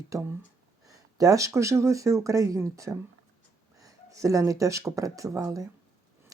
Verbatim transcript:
Тяжко жилося українцям. Селяни тяжко працювали.